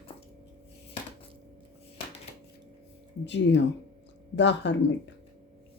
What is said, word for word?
जी हाँ, the hermit.